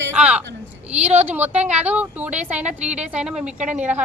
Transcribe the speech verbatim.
ఈ రోజు మొత్తం కాదు టూ డేస్ అయినా త్రీ డేస్ అయినా మేము ఇక్కడ నిరాహార